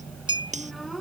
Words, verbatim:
No.